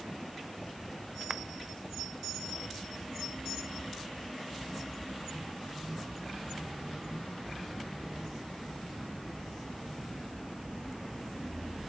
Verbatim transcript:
(no speech)